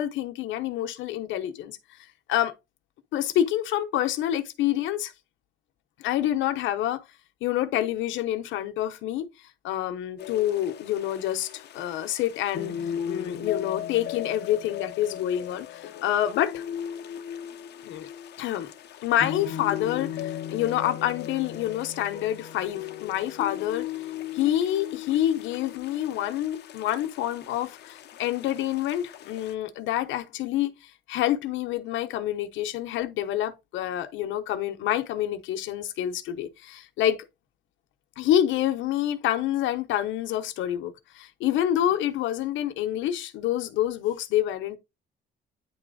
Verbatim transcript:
thinking and emotional intelligence. um, p- Speaking from personal experience, I did not have a you know television in front of me, um, to you know just uh, sit and mm, you know take in everything that is going on. Uh, but my father, you know up until you know standard five, my father, he he gave me one one form of entertainment, mm, that actually helped me with my communication, helped develop uh, you know commun- my communication skills today. Like, he gave me tons and tons of storybook. Even though it wasn't in English, those those books, they weren't